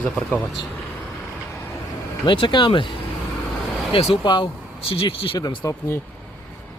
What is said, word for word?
zaparkować. No i czekamy. Jest upał, trzydzieści siedem stopni.